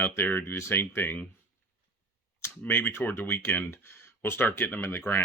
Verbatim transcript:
out there, do the same thing. Maybe toward the weekend, we'll start getting them in the ground.